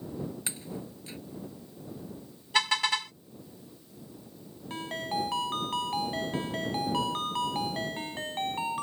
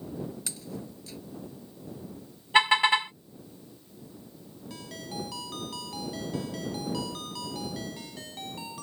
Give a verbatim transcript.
(no speech)